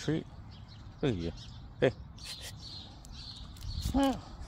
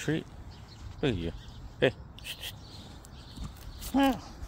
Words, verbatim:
Treat. Look at you. Hey.